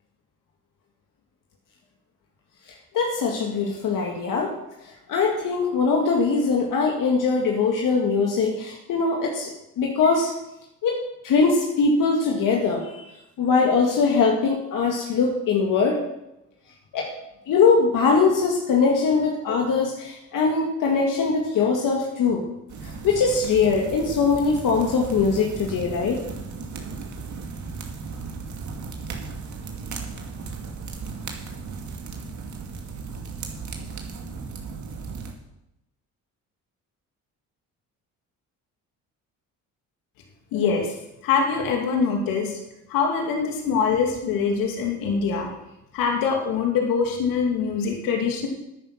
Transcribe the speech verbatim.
That's such a beautiful idea. I think one of the reason I enjoy devotional music, you know, it's because it brings people together while also helping us look inward. You know, balances connection with others and connection with yourself too, which is rare in so many forms of music today, right? Yes, have you ever noticed how even the smallest villages in India have their own devotional music tradition?